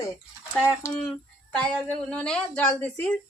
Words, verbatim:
তাই এখন টাইগার উনুনে জল দিছি